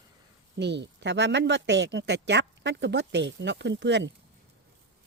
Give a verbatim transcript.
นี่ถ้าว่ามันบ่แตกก็จับมันก็บ่แตกเนาะเพื่อน